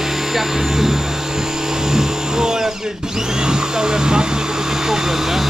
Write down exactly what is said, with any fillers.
Jak to jest? No jakby dużo by nie czytał, jak mam, to będzie problem, nie?